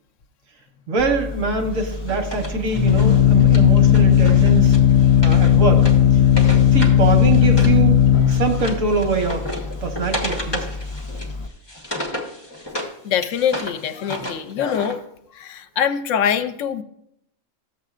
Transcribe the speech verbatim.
Well, ma'am, this that's actually you know em- emotional intelligence uh, at work. See, pausing gives you some control over your personality at least. Definitely, definitely. You Yeah. know, I'm trying to